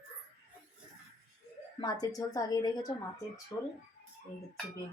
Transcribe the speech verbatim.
মাছের ঝোল তো আগেই দেখেছো, মাছের ঝোল, এই হচ্ছে বেগুন।